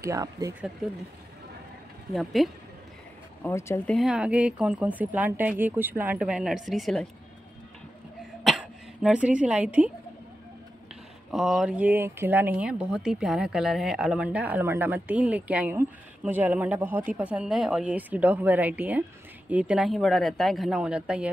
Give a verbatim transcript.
क्या आप देख सकते हो यहाँ पे। और चलते हैं आगे, कौन कौन से प्लांट हैं। ये कुछ प्लांट मैं नर्सरी से लाई नर्सरी से लाई थी और ये खिला नहीं है। बहुत ही प्यारा कलर है अलमंडा। अलमंडा मैं तीन लेके आई हूँ, मुझे अलमंडा बहुत ही पसंद है। और ये इसकी डॉग वैरायटी है, ये इतना ही बड़ा रहता है, घना हो जाता है। ये